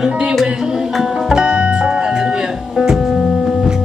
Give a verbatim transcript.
Hallelujah.